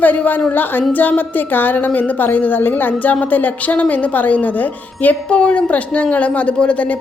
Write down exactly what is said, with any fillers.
വരുവാനുള്ള അഞ്ചാമത്തെ കാരണം എന്ന് പറയുന്നത് അല്ലെങ്കിൽ അഞ്ചാമത്തെ ലക്ഷണം എന്ന് പറയുന്നത് എപ്പോഴും പ്രശ്നങ്ങളും അതുപോലെ തന്നെ